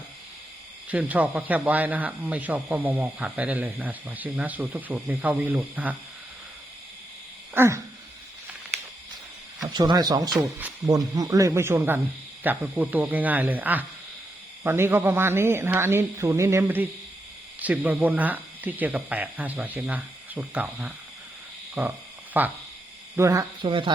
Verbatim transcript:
ชื่นชอบก็แคปไว้นะฮะไม่ชอบก็มองมองผ่านไปได้เลยนะสมาชิกนะสูตรทุกสูตรมีเข้ามีหลุดนะฮะชนให้สองสูตรบนเลขไม่ชนกันจับเป็นคู่ตัวง่ายๆเลยอ่ะวันนี้ก็ประมาณนี้นะฮะอันนี้สูตรนี้เน้นไปที่สิบหน่วยบนนะฮะที่เจอกับแปดนะสมาชิกนะสูตรเก่านะฮะก็ฝากด้วยนะฮะช่วงท้าย